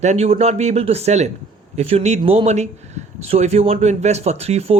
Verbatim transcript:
then you would not be able to sell it. If you need more money, so if you want to invest for three, four